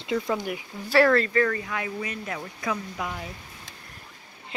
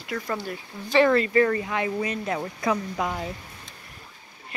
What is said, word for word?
from this very, very high wind that was coming by.